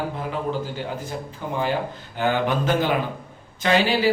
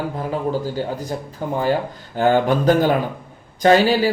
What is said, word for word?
ഭരണകൂടത്തിന്റെ അതിശക്തമായ ബന്ധങ്ങളാണ്. ചൈനയിലെ